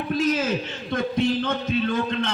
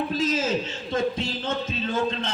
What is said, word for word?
लिए तो तीनों त्रिलोक